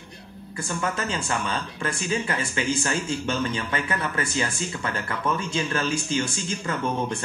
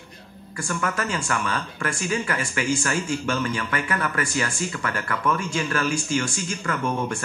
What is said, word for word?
Kesempatan yang sama, Presiden K S P I Said Iqbal menyampaikan apresiasi kepada Kapolri Jenderal Listio Sigit Prabowo beserta